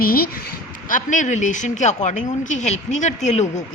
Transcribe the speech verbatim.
अपने रिलेशन के अकॉर्डिंग उनकी हेल्प नहीं करती है लोगों की।